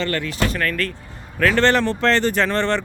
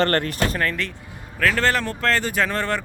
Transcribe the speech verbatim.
Registration అయింది. రెండు వేల ముప్పై ఐదు జనవరి వరకు